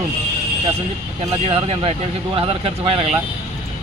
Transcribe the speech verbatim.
शासन जे त्यांना दीड हजार देणार आहे त्यापेक्षा दोन हजार खर्च व्हायला लागला